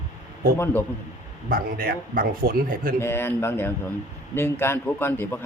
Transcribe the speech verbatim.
คือมันดกบังแดดบังฝนให้เพิ่นแม่นบังแดดฝนหนึ่งการปลูกก่อนที่บ่